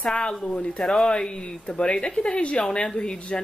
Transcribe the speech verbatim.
Salo, Niterói, Itaboraí, daqui da região, né, do Rio de Janeiro.